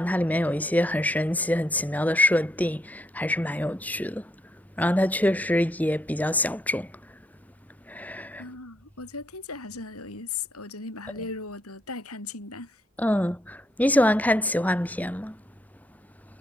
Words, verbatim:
它里面有一些很神奇很奇妙的设定，还是蛮有趣的，然后它确实也比较小众。嗯，我觉得听起来还是很有意思，我决定把它列入我的待看清单。嗯，你喜欢看奇幻片吗？